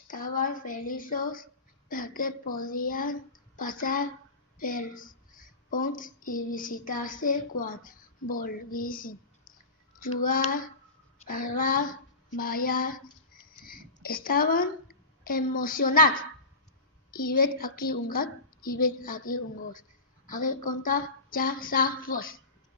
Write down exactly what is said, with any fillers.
Estaven feliços perquè podien passar pels ponts i visitar-se quan volguessin. Jugar, parlar, ballar. Estaven emocionats. I vet aquí un gat i vet aquí un gos. Aquest conte ja s'ha fos.